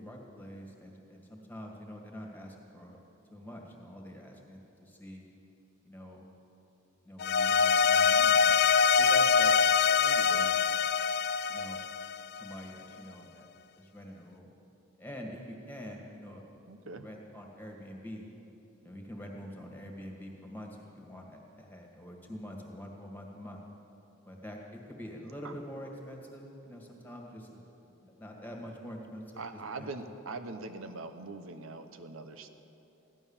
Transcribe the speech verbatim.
marketplace, and, and sometimes, you know, they're not asking for too much. You know, all they're asking to see, you know, you know, whether you have you know, somebody that you know that is renting a room. And if you can, you know, okay. rent on Airbnb. You know, you can rent rooms on Airbnb for months if you want ahead, or two months, or one more month, a month. But that it could be a little bit more expensive. You know, sometimes just not that much more expensive. I, I've been I've been thinking about moving out to another